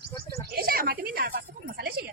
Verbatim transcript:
వేసేయ మట్టి మీద పసుపు మసాలా చేయాలి.